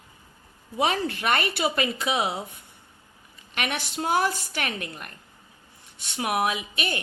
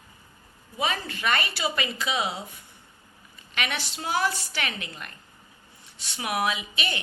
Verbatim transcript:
one right open curve and a small standing line. Small a.